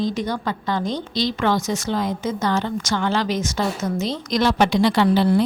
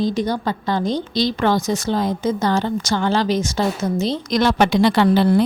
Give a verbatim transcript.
నీట్గా పట్టాలి. ఈ ప్రాసెస్లో అయితే దారం చాలా వేస్ట్ అవుతుంది. ఇలా పట్టిన కండల్ని